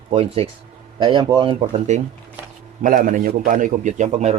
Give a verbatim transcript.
point six. Kaya yan po ang importanteng malaman ninyo kung paano i-compute yan pag mayroon